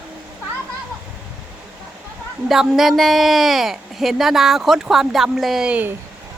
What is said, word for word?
ดำแน่ๆเห็นอนาคตความดำเลย